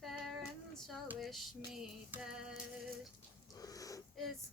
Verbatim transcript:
parents shall wish me dead. It's